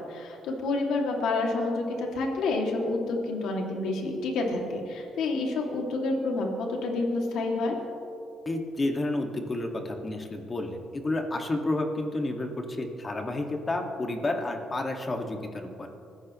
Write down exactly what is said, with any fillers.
তো পরিবার বা পাড়ার সহযোগিতা থাকলে এসব উদ্যোগ কিন্তু অনেকদিন বেশি টিকে থাকে। তো এইসব উদ্যোগের প্রভাব কতটা দীর্ঘস্থায়ী হয়? এই যে ধরনের উদ্যোগগুলোর কথা আপনি আসলে বললেন, এগুলোর আসল প্রভাব কিন্তু নির্ভর করছে ধারাবাহিকতা, পরিবার আর পাড়ার সহযোগিতার উপর।